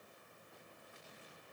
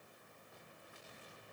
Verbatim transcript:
(no speech)